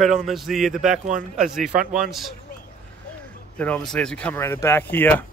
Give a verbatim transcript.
on them as the the back one, as the front ones. Then obviously as we come around the back here,